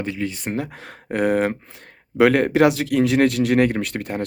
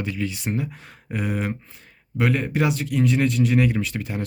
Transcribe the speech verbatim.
dil bilgisinde. Eee, böyle birazcık incine cincine girmişti bir tane